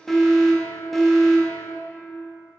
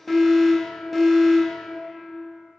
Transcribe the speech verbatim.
(no speech)